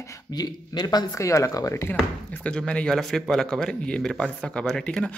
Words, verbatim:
ये मेरे पास इसका ये वाला कवर है, ठीक है ना, इसका जो मैंने ये वाला फ्लिप वाला कवर है, ये मेरे पास इसका कवर है, ठीक है ना।